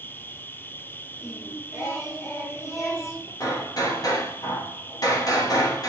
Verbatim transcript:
E L L S